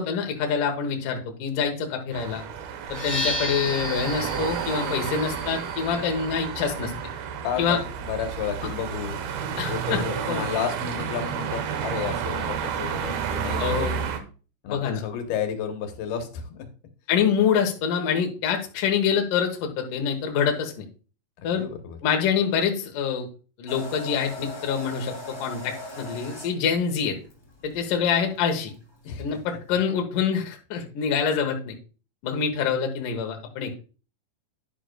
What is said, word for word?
होतं ना, एखाद्याला आपण विचारतो, की "जायचं का फिरायला?" तर त्यांच्याकडे वेळ नसतो किंवा पैसे नसतात किंवा त्यांना इच्छाच नसते का किंवा आता बऱ्याच वेळा, की बघू हो. लास्ट मोमेंटला म्हणतात, "अरे, असं नको, तसं नको, नाही नको." हो. आणि बघा आपण ना. सगळी तयारी करून बसलेलो असतो. आणि मूड असतो ना आणि त्याच क्षणी गेलं तरच होतं ते, नाहीतर घडतच नाही. तर अगदी बरोबर. माझी आणि बरेच अ, लोकं जी आहेत, मित्र म्हणू शकतो कॉन्टॅक्टमधली, ती जेन झी आहेत. तर ते सगळे आहेत आळशी. त्यांना पटकन उठून निघायला जमत नाही. मग मी ठरवलं, की नाही बाबा आपण एक